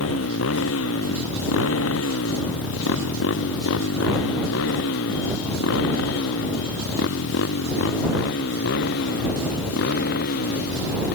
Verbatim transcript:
(no speech)